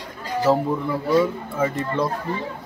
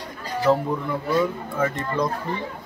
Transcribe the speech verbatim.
डम्बुरनगर RD ब्लकनि